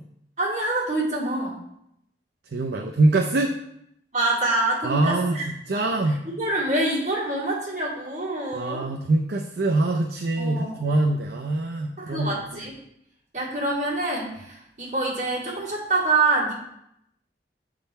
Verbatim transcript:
아니, 하나 더 있잖아. 제육 말고 돈까스? 맞아, 돈까스. 아, 진짜? 이거를 왜 이거를 못 맞추냐고. 아, 돈까스. 아, 그치. 어, 좋아하는데. 아, 그거 그러네. 맞지? 야, 그러면은 이거 이제 조금 쉬었다가